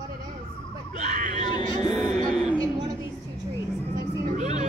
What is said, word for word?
what it is, but she nests in one of these two trees because I've seen her.